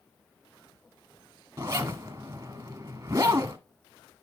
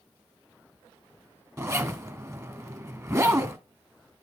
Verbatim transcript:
(no speech)